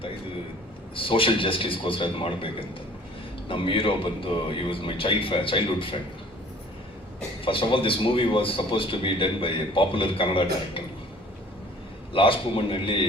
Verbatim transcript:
ಇದು ಸೋಷಿಯಲ್ ಜಸ್ಟಿಸ್ಗೋಸ್ಕರ ಅದು ಮಾಡಬೇಕಂತ. ನಮ್ಮ ಹೀರೋ ಬಂದು ಈ was my child childhood friend. First of all this movie was suppose to be done by A popular Kannada director. Last ಮೂಮೆಂಟ್ನಲ್ಲಿ